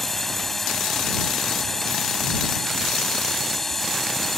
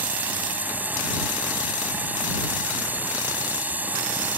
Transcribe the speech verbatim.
(no speech)